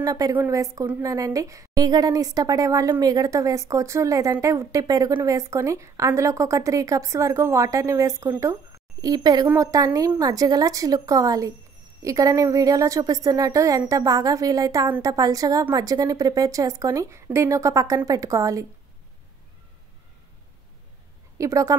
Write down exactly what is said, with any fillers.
పెరుగును వేసుకుంటున్నానండి. మీగడని ఇష్టపడే వాళ్ళు మీగడతో వేసుకోవచ్చు, లేదంటే ఉట్టి పెరుగును వేసుకొని అందులోకి ఒక త్రీ కప్స్ వరకు వాటర్ని వేసుకుంటూ ఈ పెరుగు మొత్తాన్ని మజ్జిగలా చిలుక్కోవాలి. ఇక్కడ నేను వీడియోలో చూపిస్తున్నట్టు ఎంత బాగా వీలైతే అంత పల్చగా మజ్జిగని ప్రిపేర్ చేసుకొని దీన్ని ఒక పక్కన పెట్టుకోవాలి. ఇప్పుడు ఒక